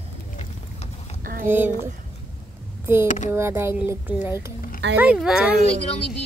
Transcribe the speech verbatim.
This is what I look like. I like can only be